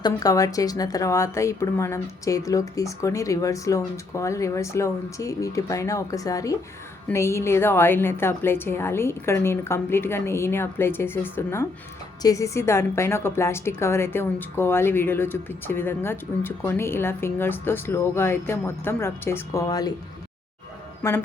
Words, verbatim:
మొత్తం కవర్ చేసిన తర్వాత ఇప్పుడు మనం చేతిలోకి తీసుకొని రివర్స్లో ఉంచుకోవాలి. రివర్స్లో ఉంచి వీటిపైన ఒకసారి నెయ్యి లేదా ఆయిల్ని అయితే అప్లై చేయాలి. ఇక్కడ నేను కంప్లీట్గా నెయ్యిని అప్లై చేసేస్తున్నా. చేసేసి దానిపైన ఒక ప్లాస్టిక్ కవర్ అయితే ఉంచుకోవాలి. వీడియోలో చూపించే విధంగా ఉంచుకొని ఇలా ఫింగర్స్తో స్లోగా అయితే మొత్తం రబ్ చేసుకోవాలి. మనం